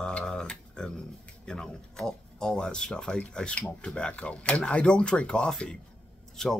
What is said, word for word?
uh, and, you know, all, all that stuff. I, I smoke tobacco. And I don't drink coffee, so